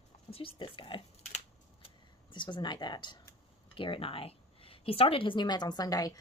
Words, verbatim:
Let's use this guy. This was a night that Garrett and I, he started his new meds on Sunday.